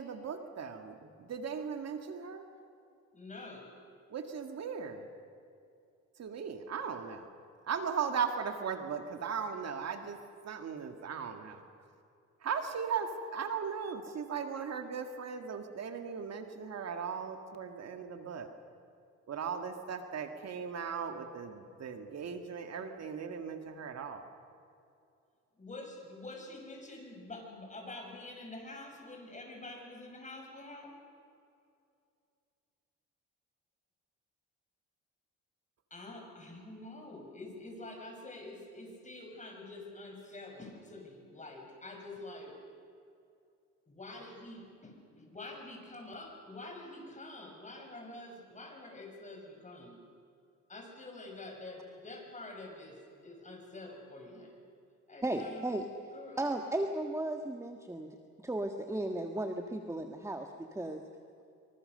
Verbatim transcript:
The book, though. Did they even mention her? No. Which is weird to me. I don't know. I'm gonna hold out for the fourth book because I don't know. I just something is I don't know. How she has I don't know. She's like one of her good friends. They didn't even mention her at all towards the end of the book. With all this stuff that came out with the, the engagement, everything, they didn't mention her at all. Was was she mentioned b- about being in the house when everybody was in the house with her? I I don't know. It's it's like I said. It's it's still kind of just unsettling to me. Like I just like, why did he why did he come up? Why did he come? Why did her husband? Why did her ex husband come? I still ain't got that. That part of this is unsettled for you. Hey, Hey, hey, um, April was mentioned towards the end as one of the people in the house because